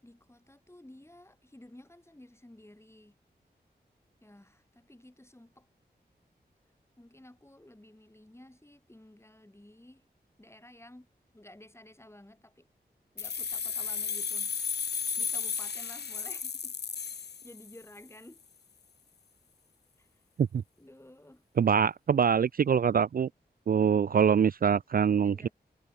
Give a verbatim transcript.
di kota tuh dia hidupnya kan sendiri-sendiri ya, tapi gitu sumpek. Mungkin aku lebih milihnya sih tinggal di daerah yang nggak desa-desa banget tapi nggak kota-kota banget gitu, di kabupaten lah boleh. Jadi juragan. Duh. Keba kebalik sih kalau kata aku. Oh, kalau misalkan mungkin